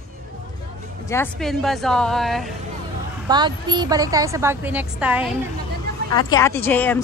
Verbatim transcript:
Jaspin Bazaar. Bagpi. Balik tayo sa Bagpi next time. At kay Ate J M